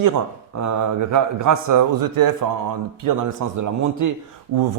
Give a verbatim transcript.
pire euh, gra grâce aux E T F, en, en pire dans le sens de la montée, où